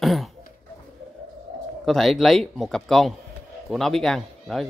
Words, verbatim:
có thể lấy một cặp con của nó biết ăn. Đó,